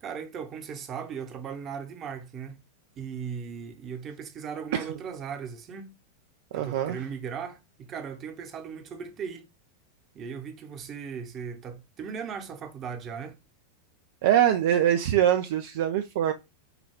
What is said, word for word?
Cara, então, como você sabe, eu trabalho na área de marketing, né? E, e eu tenho pesquisado algumas outras áreas, assim, que eu tô Aham. querendo migrar. E, cara, eu tenho pensado muito sobre T I. E aí eu vi que você, você tá terminando a sua faculdade já, né? É, é- esse ano, se Deus quiser, me formo.